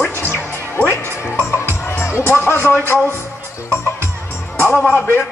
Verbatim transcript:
Ui, ui, o bota rồi, cậu. Alo, mà là biệt.